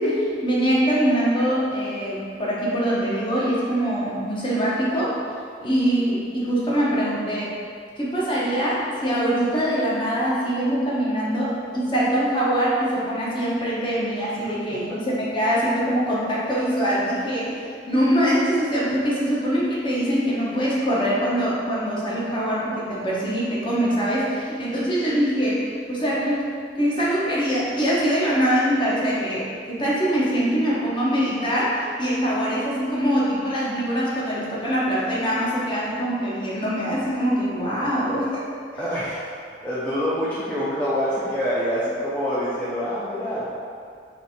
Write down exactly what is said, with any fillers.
Venía caminando, eh, por aquí por donde vivo y es como muy selvático y y justo me pregunté, ¿qué pasaría si ahorita de la nada así vengo caminando y salta un jaguar y se pone así enfrente de mí, así de que se me queda haciendo como contacto visual? Dije: "No manches", o sea, porque se supone que te dicen que no puedes correr cuando cuando sale un jaguar porque te persigue y te come, ¿sabes? Entonces yo dije, o sea, ¿qué qué es algo que haría? Y así de la nada en mi cabeza de que, ¿qué tal si me siento y me pongo a meditar y el jaguar es así como tipo las víboras cuando les tocan la planta y nada más se quedan como que viéndome, así como que guau. Dudo mucho que un jaguar se quedaría así como diciendo: "Ah, mira".